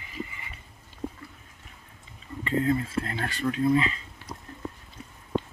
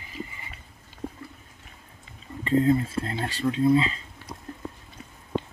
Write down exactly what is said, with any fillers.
Okay, मिलते हैं next video में।